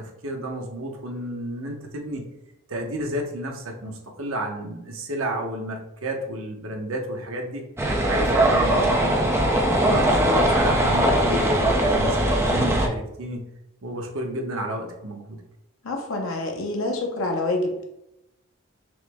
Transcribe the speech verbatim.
التفكير ده مضبوط، وإن أنت تبني تقدير ذاتي لنفسك مستقل عن السلع والماركات والبراندات والحاجات دي. شاركتيني وباشكرِك جدًا على وقتِك ومجهودِك. عفوًا على إيه، لا شكر على واجب.